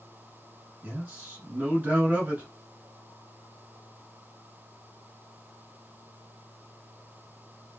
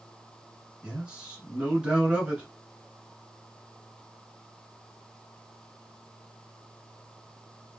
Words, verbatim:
Yes, no doubt of it.